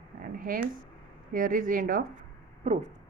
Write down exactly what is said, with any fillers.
and hence here is end of proof.